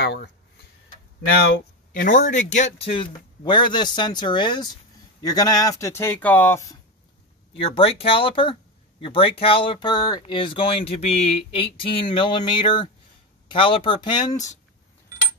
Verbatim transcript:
power. Now, in order to get to where this sensor is, you're going to have to take off your brake caliper. Your brake caliper is going to be eighteen millimeter caliper pins.